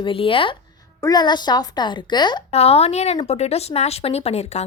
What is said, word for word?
வெளியே உள்ளெல்லாம் சாஃப்டாக இருக்குது. ஆனியன் அண்ட் பொட்டேட்டோ ஸ்மாஷ் பண்ணி பண்ணியிருக்காங்க.